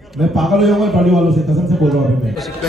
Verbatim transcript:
मैं पागल हो जाऊंगा टॉली वालों से, कसम से बोल रहा हूँ मैं।